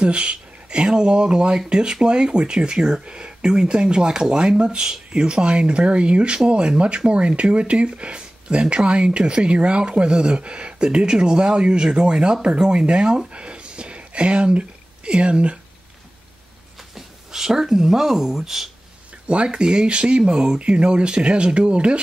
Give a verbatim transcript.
this analog-like display, which if you're doing things like alignments, you find very useful and much more intuitive than trying to figure out whether the, the digital values are going up or going down. And in certain modes, like the A C mode, you notice it has a dual display.